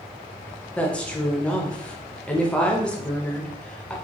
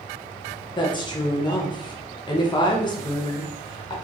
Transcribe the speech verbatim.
That's true enough. And if I was burned,